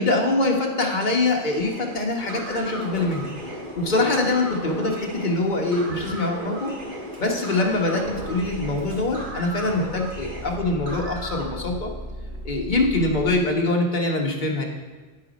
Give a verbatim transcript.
لأ هو يفتّح عليّا يفتّح عليّا حاجات أنا مش واخد بالي منها، وبصراحة أنا دايمًا كنت باخدها في حتّة اللي هو إيه، مش لازم يعرفوا رقم، بس لمّا بدأتِ أنتِ تقولي لي الموضوع دوّة، أنا فعلًا محتاج آآ آخد الموضوع أكثر ببساطة، آآ يمكن الموضوع يبقى ليه جوانب تانية أنا مش فاهمها.